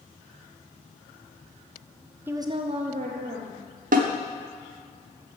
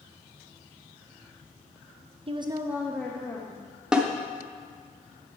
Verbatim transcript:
He was no longer a girl.